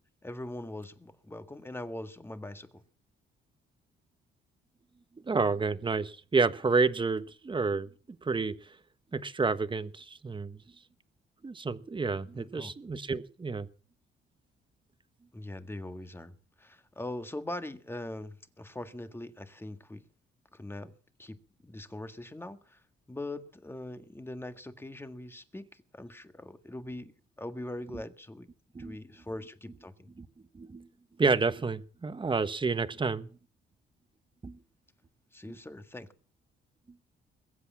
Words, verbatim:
Everyone was w- welcome, and I was on my bicycle. Oh, okay, nice. Yeah, parades are are pretty extravagant. There's some, yeah, it, Oh, this, it seems, yeah. yeah, they always are. Oh, so buddy, um, unfortunately, I think we could not keep this conversation now. But uh, in the next occasion we speak, I'm sure I'll- it'll be I'll be very glad. So we to be for us to keep talking. Yeah, definitely. Uh, see you next time. See you, sir. Thanks.